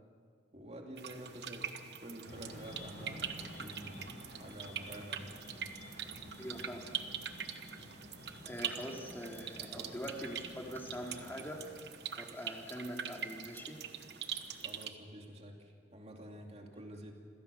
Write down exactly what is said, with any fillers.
هو دي زي ما انت شايف كل ثلاث آيات عندها على مكانها خمسة. آه خلاص آه أو دلوقتي بتفضل بس أهم حاجة هبقى نكمل بعدين ماشي. خلاص مفيش مشاكل، عامة يعني كانت كل لذيذة.